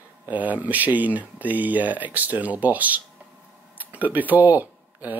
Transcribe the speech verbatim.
uh, machine the uh, external boss. But before uh,